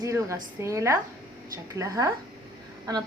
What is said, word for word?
غسالة شكلها. انا